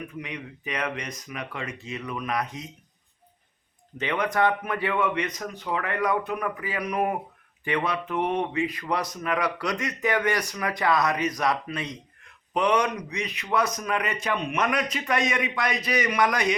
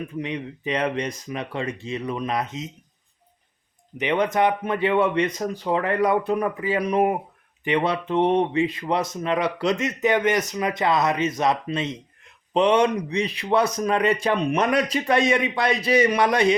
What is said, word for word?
मी त्या व्यसनाकडे गेलो नाही. देवाचा आत्मा जेव्हा व्यसन सोडायला लावतो ना प्रियांनो, तेव्हा तो विश्वासणारा कधीच त्या व्यसनाच्या आहारी जात नाही. पण विश्वासणाऱ्याच्या मनाची तयारी पाहिजे. मला हे